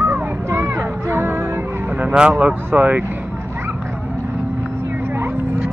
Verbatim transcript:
And then that looks like